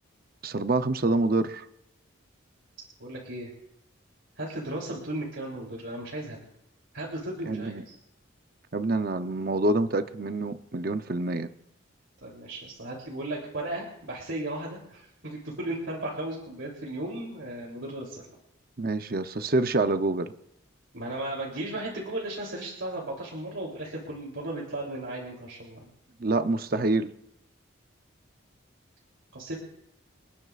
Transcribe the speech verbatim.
بس أربعة خمسة ده مضر. بقول لك ايه، هات لي دراسه بتقول ان الكلام ده مضر، انا مش عايز هبل. هبد طبي يا مش ابني عايز. يا ابني أنا الموضوع ده متأكد منه مليون في المية. طيب ماشي، بس هات لي بقول لك ورقه بحثيه واحده بتقول ان اربع خمس كوبايات في اليوم آه، مضر للصحه. ماشي يا اسطى، سيرش على جوجل. ما انا ما ما تجيش بقى حته جوجل ده، عشان انا سرشت بتاع اربعتاشر مره وفي الاخر كل مره بيطلع لي ان عادي ما شاء الله. لا مستحيل. قصير.